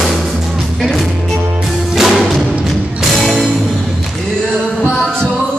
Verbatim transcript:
(no speech)